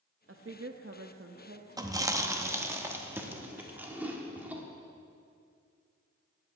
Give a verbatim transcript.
A figure covered from head to